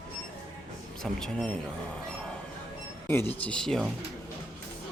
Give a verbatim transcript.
삼천 원이라. 이게 어딨지? C형